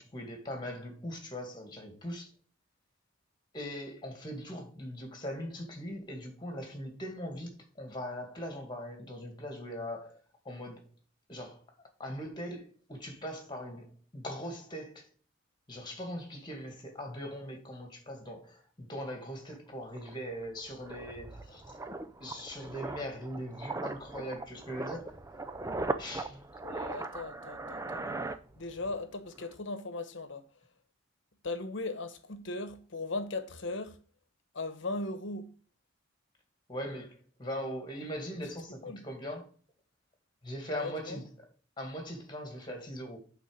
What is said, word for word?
Du coup, il est pas mal de ouf, tu vois, ça veut dire il pousse. Et on fait le tour de, de ça a mis toute l'île et du coup on a fini tellement vite. On va à la plage, on va dans une plage où il y a en mode genre un hôtel où tu passes par une grosse tête. Genre je sais pas comment expliquer mais c'est aberrant mais comment tu passes dans, dans la grosse tête pour arriver euh, sur les sur des mers, des vues incroyables, tu vois ce que je veux dire? Euh, attends, attends, attends, attends. Déjà, attends, parce qu'il y a trop d'informations là. T'as loué un scooter pour vingt-quatre heures à vingt euros. Ouais mec, vingt euros. Et imagine l'essence ça coûte combien? J'ai fait à Ouais, moitié, dis-moi. à moitié de plein, je l'ai fait à six euros.